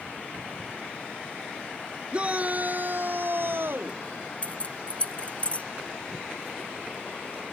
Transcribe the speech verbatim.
Go!